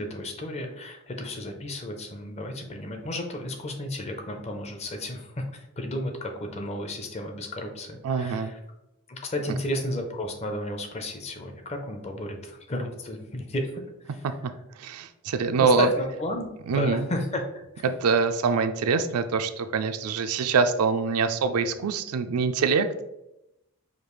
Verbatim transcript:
этого история, это все записывается, м, давайте принимать. Может, искусственный интеллект нам поможет с этим, придумает какую-то новую систему без коррупции. Мгм. Вот, кстати, Хм. интересный запрос, надо у него спросить сегодня, как он поборет коррупцию в мире. Интере Поставь ну, нам план, да. мгм. Это самое интересное, то, что, конечно же, сейчас-то он не особо искусственный интеллект.